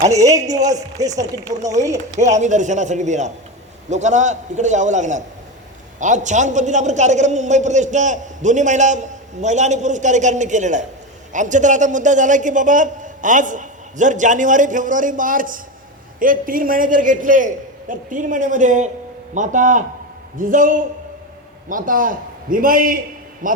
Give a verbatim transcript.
आणि एक दिवस हे सर्किट पूर्ण होईल, हे आम्ही दर्शनासाठी देणार, लोकांना इकडे यावं लागणार. आज छान पद्धतीने आपण कार्यक्रम मुंबई प्रदेशनं दोन्ही महिला महिला आणि पुरुष कार्यकारिणी केलेला आहे. आमचा तर आता मुद्दा झाला की बाबा आज जर जानेवारी फेब्रुवारी मार्च हे तीन महिने जर घेतले तर तीन महिन्यामध्ये माता जिजाऊ, माता भीमाई,